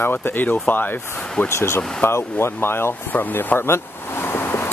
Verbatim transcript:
Now at the eight oh five, which is about one mile from the apartment.